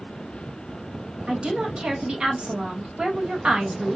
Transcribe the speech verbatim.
I do not care for the Absalom. Where were your eyes, Ruth?